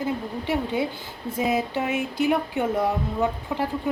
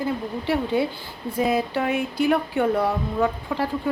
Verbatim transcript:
বহুতে সোধে যে তই তিলক কিয় ল মূৰত ফটাটো কিয়